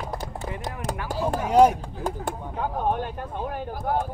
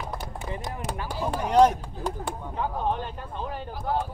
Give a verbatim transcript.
Nắng không mày ơi. Có cơ hội là tranh thủ đây, đừng có